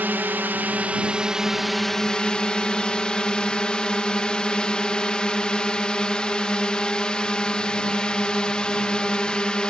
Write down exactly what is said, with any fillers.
(no speech)